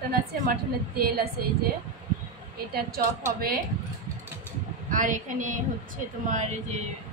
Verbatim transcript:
Mutton আছে, মাটনের তেল আছে, এই যে এটা চপ হবে। আর এখানে হচ্ছে তোমার এই যে